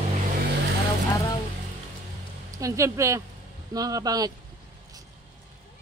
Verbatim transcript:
Araw-araw. And siyempre, mga kapangit,